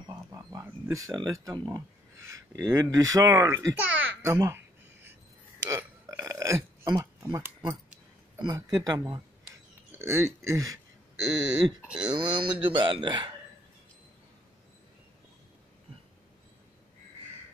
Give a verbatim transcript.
Disan lah sama. Eh, disan. Ama. Ama, ama, ama. Ama, kita ama. Eh, eh, eh, mencoba ada.